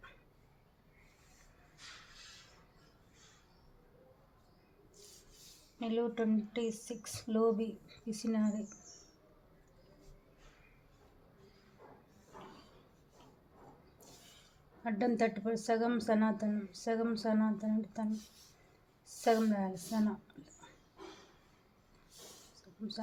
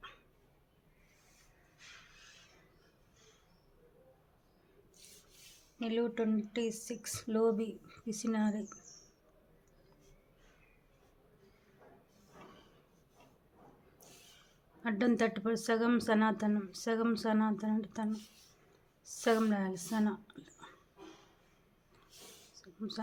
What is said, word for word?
నిలువు twenty six లోబి పిసినారి అడ్డం థర్టీ సగం సనాతనం సగం సనాతనం అంటే తను సగం రాయాలి సనా